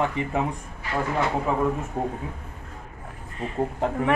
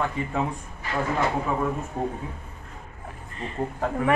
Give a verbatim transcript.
Aqui estamos fazendo a compra agora dos cocos, viu? O coco tá